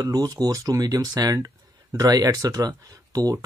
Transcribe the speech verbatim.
Loose course to medium sand dry etcetera. तो